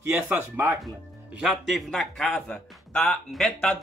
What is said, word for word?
que essas máquinas já teve na casa da metade